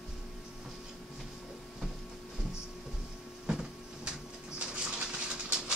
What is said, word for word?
(no speech)